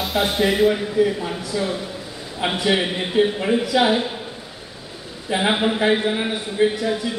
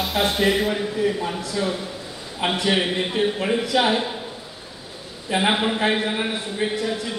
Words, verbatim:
आता स्टेजवरचे माणसं आमचे नेते बरेचसे आहेत, त्यांना पण काही जणांना शुभेच्छाची